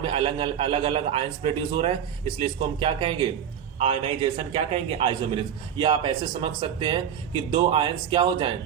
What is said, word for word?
अलग अलग अलग आयंस प्रोड्यूस हो रहा है, इसलिए इसको हम क्या कहेंगे, आयनाइजेशन क्या कहेंगे, आइसोमेरिज्म। या आप ऐसे समझ सकते हैं कि दो आयंस क्या हो जाएं,